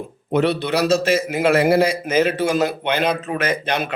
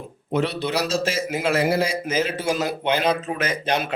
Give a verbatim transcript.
ഒരു ദുരന്തത്തെ നിങ്ങൾ എങ്ങനെ നേരിട്ടുവെന്ന് വയനാട്ടിലൂടെ ഞാൻ